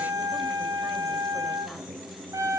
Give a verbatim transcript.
Huwag maging kindness for their salary.